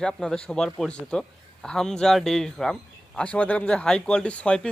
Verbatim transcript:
আপনাদের সবার পরিচিত হামজা ডেইরি ফার্ম। আশাবাদ যে হাই কোয়ালিটি ছয় পিস